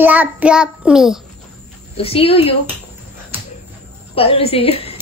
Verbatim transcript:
Love, love me. To see you, you. Paano see you?